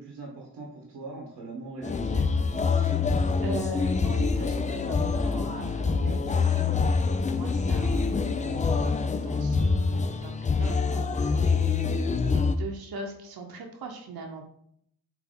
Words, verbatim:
Plus important pour toi entre l'amour et l'argent? Heu, pour moi, c'est un dans ce dans ce cas-là, c'est deux choses qui sont très proches finalement.